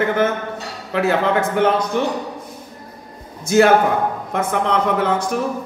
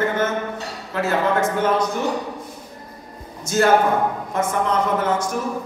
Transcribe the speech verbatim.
But f of x belongs to g alpha. For some alpha belongs to